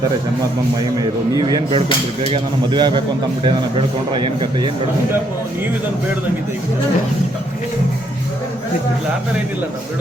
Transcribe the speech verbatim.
ಸರಿ ಜನ್ಮಾತ್ಮ ಮಹಿಮೆ ಇದು. ನೀವು ಏನು ಬೇಡ್ಕೊಂಡ್ರಿ? ಬೇಗ ನಾನು ಮದುವೆ ಆಗಬೇಕು ಅಂತ ಅಂದ್ಬಿಟ್ಟು ಏನಾರ ಬೇಡ್ಕೊಂಡ್ರೆ ಏನು ಕತೆ? ಏನು ಬೇಡ್ಕೊಂಡ್ರೆ? ನೀವು ಇದನ್ನು ಬೇಡ್ದಂಗಿದೆ. ಇಲ್ಲ ಆ ಥರ ಏನಿಲ್ಲ.